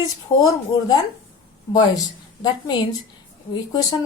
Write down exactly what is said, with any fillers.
is four more than boys. That means equation